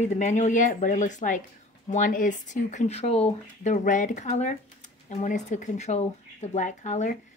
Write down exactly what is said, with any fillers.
the manual yet, but it looks like one is to control the red collar and one is to control the black collar.